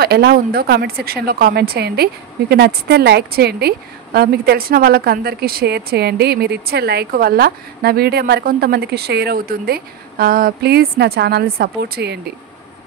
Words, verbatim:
ఎలా ఉందో కామెంట్ సెక్షన్లో కామెంట్ చేయండి. మీకు నచ్చితే లైక్ చేయండి, మీకు తెలిసిన వాళ్ళకి అందరికీ షేర్ చేయండి. మీరు ఇచ్చే లైక్ వల్ల నా వీడియో మరికొంతమందికి షేర్ అవుతుంది. ప్లీజ్ నా ఛానల్ని సపోర్ట్ చేయండి.